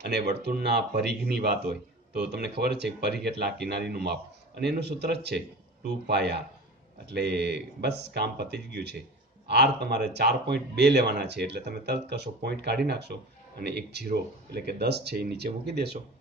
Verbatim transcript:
અને વર્તુળના પરિઘની વાત હોય તો તમને ખબર છે પરિઘ એટલે આ કિનારીનું માપ અને એનું સૂત્ર જ છે ટુ પાય આર. એટલે બસ કામ પતી જ ગયું છે. આર તમારે ચાર પોઈન્ટ બે લેવાના છે એટલે તમે તરત કરશો પોઈન્ટ કાઢી નાખશો અને એક જીરો એટલે કે દસ છે એ નીચે મૂકી દેશો